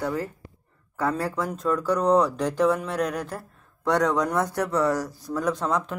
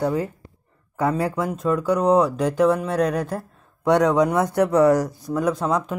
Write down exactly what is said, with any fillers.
तभी काम्यक वन छोड़कर वो दैत्य वन में रह रहे थे। पर वनवास जब मतलब समाप्त